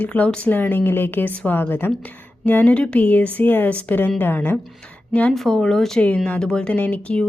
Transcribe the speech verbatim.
Clouds ലേണിങ്ങിലേക്ക് സ്വാഗതം. ഞാനൊരു P S C aspirant ആണ്. ഞാൻ ഫോളോ ചെയ്യുന്ന അതുപോലെ തന്നെ എനിക്ക് യു